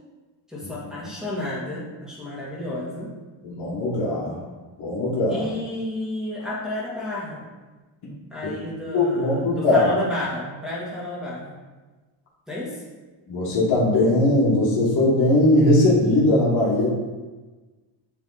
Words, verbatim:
que eu sou apaixonada, acho maravilhosa. Bom lugar, bom lugar. E a Praia da Barra, aí Bom do, do Farol lugar. da Barra, Praia do Farol da Barra. Não é isso? Você tá bem, você foi bem recebida na Bahia.